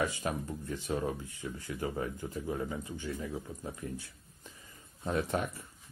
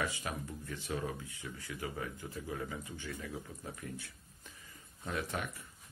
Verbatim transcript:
tam Bóg wie co robić, żeby się dobrać do tego elementu grzejnego pod napięciem. Ale tak,